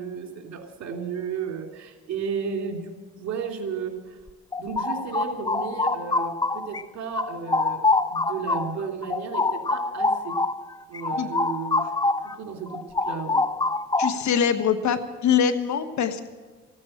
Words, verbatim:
c'est-à-dire fameux. Et du coup, ouais, je, donc je célèbre, mais euh, peut-être pas euh, de la bonne manière et peut-être pas assez. Voilà, je, je suis plutôt dans cette optique-là. Ouais. Tu célèbres pas pleinement parce que